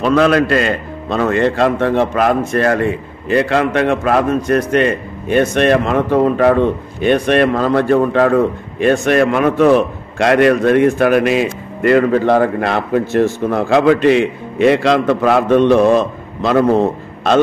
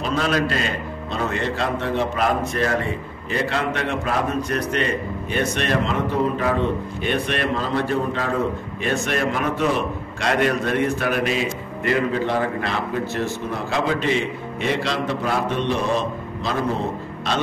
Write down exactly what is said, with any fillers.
పొందాలంటే మనం ఏకాంతంగా ప్రార్థన చేయాలి. ఏకాంతంగా ప్రార్థన చేస్తే యేసయ్య మనతో ఉంటాడు, యేసయ్య మన మధ్య ఉంటాడు, యేసయ్య మనతో కార్యాలు జరిగిస్తాడని దేవుని బిడ్డలారా జ్ఞాపకం చేసుకున్నాం. కాబట్టి ఏకాంత ప్రార్థనలో మనము